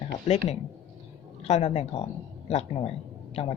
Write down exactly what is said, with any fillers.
นะครับเลขหนึ่งเข้าตำแหน่งของหลักหน่วยจังหวัด